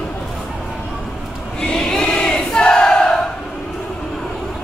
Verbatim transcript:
(no speech)